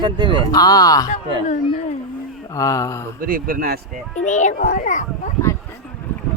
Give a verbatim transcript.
ಅಂತೀವಿ. ಹಾಂ ಹಾಂ ಒಬ್ಬರು ಇಬ್ಬರನ್ನ ಅಷ್ಟೇ.